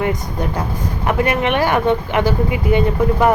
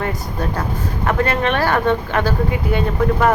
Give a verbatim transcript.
മേടിച്ചത് കേട്ടോ. അപ്പോൾ ഞങ്ങൾ അതൊക്കെ അതൊക്കെ കിട്ടി കഴിഞ്ഞപ്പോൾ ഒരു